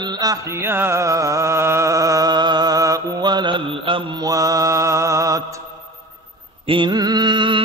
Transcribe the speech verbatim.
الأحياء ولا الأموات إن